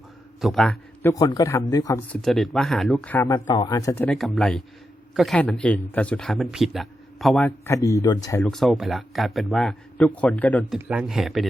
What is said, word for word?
ถูกปะทุกคนก็ทำด้วยความสุจริตว่าหาลูกค้ามาต่ออาฉันจะได้กำไรก็แค่นั้นเองแต่สุดท้ายมันผิดอ่ะเพราะว่าคดีโดนแชร์ลูกโซ่ไปแล้วกลายเป็นว่าทุกคนก็โดนติดล่างแห่ไปใน